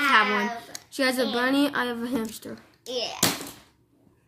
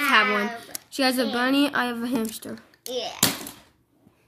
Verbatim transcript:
have one. She has a bunny. I have a hamster. Yeah.